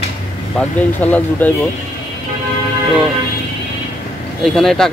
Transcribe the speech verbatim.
ভাগ্যে ইনশাল্লাহ জুটাইব। তো এখানে টাকা